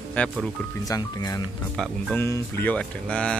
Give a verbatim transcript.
saya baru berbincang dengan Bapak Untung. Beliau adalah